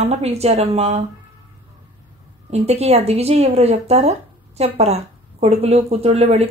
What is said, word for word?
అన్న పిలిచారమ్మా. ఇంతకీ ఆ దివిజయ్ ఎవరో చెప్తారా? చెప్పరా? కొడుకులు కూతుళ్ళు వెళ్ళి